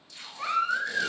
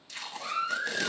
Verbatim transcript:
(no speech)